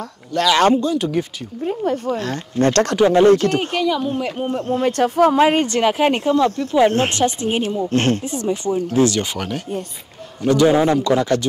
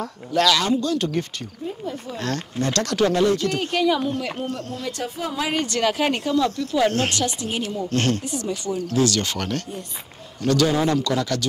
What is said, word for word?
I'm going to gift you. Bring my phone. Ha? Nataka tuangalie kitu. Hii Kenya mume mumechafua marriage inakaa ni kama people are not trusting anymore. Mm -hmm. This is my phone. This is your phone, eh? Yes. Unajua naona mko na